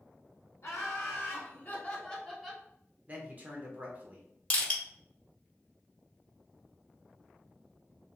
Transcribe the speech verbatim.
Ah! Then he turned abruptly.